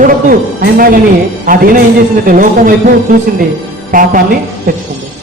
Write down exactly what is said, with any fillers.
చూడొద్దు అయినా కానీ ఆ దీన ఏం చేసిందంటే లోకం వైపు చూసింది, పాపాన్ని తెచ్చుకుంది.